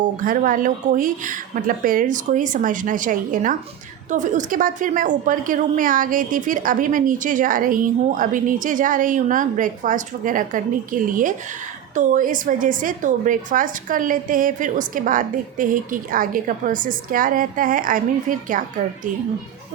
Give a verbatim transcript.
घर वालों को ही मतलब पेरेंट्स को ही समझना चाहिए ना। तो फिर उसके बाद फिर मैं ऊपर के रूम में आ गई थी। फिर अभी मैं नीचे जा रही हूँ अभी नीचे जा रही हूँ ना ब्रेकफास्ट वगैरह करने के लिए, तो इस वजह से तो ब्रेकफास्ट कर लेते हैं, फिर उसके बाद देखते हैं कि आगे का प्रोसेस क्या रहता है, आई मीन फिर क्या करती हूँ।